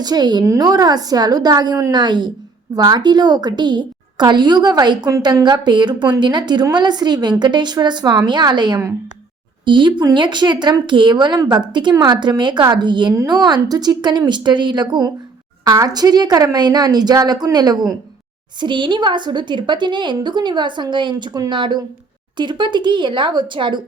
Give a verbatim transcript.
ఎన్నో రహస్యాలు దాగి ఉన్నాయి. వాటిలో ఒకటి కలియుగ వైకుంఠంగా పేరు పొందిన తిరుమల శ్రీ వెంకటేశ్వర స్వామి ఆలయం. ఈ పుణ్యక్షేత్రం కేవలం భక్తికి మాత్రమే కాదు, ఎన్నో అంతుచిక్కని మిస్టరీలకు, ఆశ్చర్యకరమైన నిజాలకు నెలవు. శ్రీనివాసుడు తిరుపతినే ఎందుకు నివాసంగా ఎంచుకున్నాడు? తిరుపతికి ఎలా వచ్చాడు